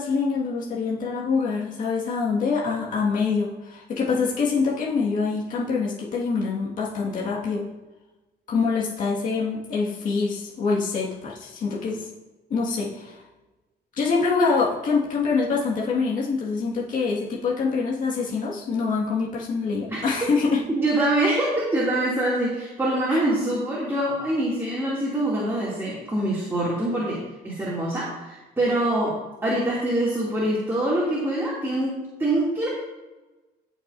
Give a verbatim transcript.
líneas me gustaría entrar a jugar, ¿sabes a dónde? A, a medio. Lo que pasa es que siento que en medio hay campeones que te eliminan bastante rápido. Como lo está ese, el Fizz o el Zed, parce. Siento que es, no sé. Yo siempre he jugado cam- campeones bastante femeninos, entonces siento que ese tipo de campeones asesinos no van con mi personalidad. Yo también, yo también soy así. Por lo menos en support, yo inicié en LoLcito jugando de C con Miss Fortune porque es hermosa. Pero ahorita estoy de support y todo lo que juega tiene, tiene que